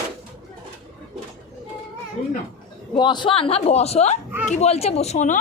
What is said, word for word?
বসো আনহা বসো, কি বলছে শোনো।